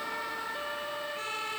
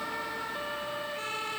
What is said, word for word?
(no speech)